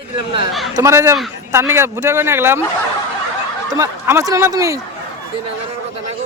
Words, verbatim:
তোমার এই যে তার নিকে বুঝে করে নিয়ে গেলাম তোমার আমার ছিল না তুমি